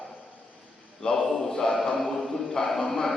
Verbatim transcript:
เราอุตส่าห์ทำบุญทุนทานมามาก